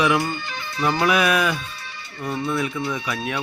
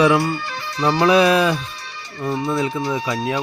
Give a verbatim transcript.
നമ്മൾ ഇന്ന് നിൽക്കുന്നത് കന്യാകുമാരി